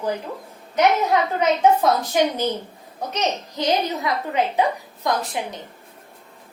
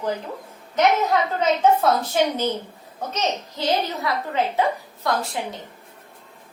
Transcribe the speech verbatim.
equal to, then you have to write the function name. Okay, here you have to write the function name.